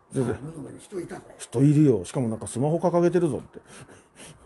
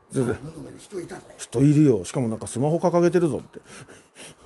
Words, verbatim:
人いたぞ。人いるよ。しかもなんかスマホ掲げてるぞって。